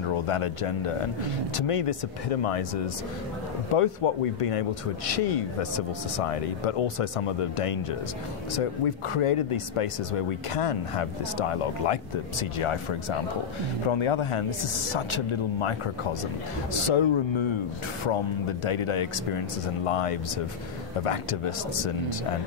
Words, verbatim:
or that agenda. And to me, this epitomizes both what we've been able to achieve as civil society, but also some of the dangers. So we've created these spaces where we can have this dialogue, like the C G I, for example. But on the other hand, this is such a little microcosm, so removed from the day-to-day experiences and lives of, of activists and, and